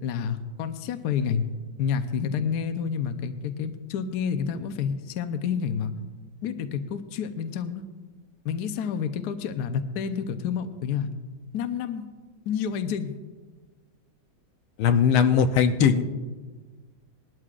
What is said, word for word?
là con xét vào hình ảnh. Nhạc thì người ta nghe thôi, nhưng mà cái cái cái chưa nghe thì người ta cũng phải xem được cái hình ảnh mà biết được cái câu chuyện bên trong nữa. Mày nghĩ sao về cái câu chuyện là đặt tên theo kiểu thơ mộng, kiểu như là năm năm nhiều hành trình? Làm làm một hành trình.